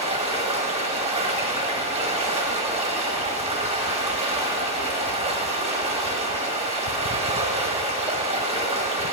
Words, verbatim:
(no speech)